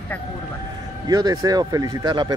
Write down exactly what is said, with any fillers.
esta curva. Yo deseo felicitar a la